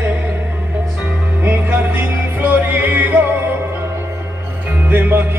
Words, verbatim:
Un jardín florido de magia.